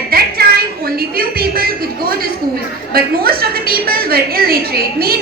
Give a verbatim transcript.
At that time, only few people could go to school, but most of the people were illiterate.